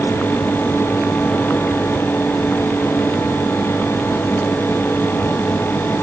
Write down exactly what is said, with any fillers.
(no speech)